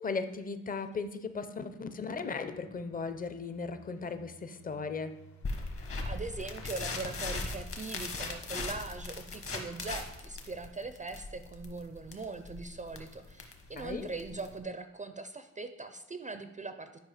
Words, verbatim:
Quali attività pensi che possano funzionare meglio per coinvolgerli nel raccontare queste storie? Ad esempio laboratori creativi come collage o piccoli oggetti ispirati alle feste coinvolgono molto di solito. Ok? Inoltre il gioco del racconto a staffetta stimola di più la partecipazione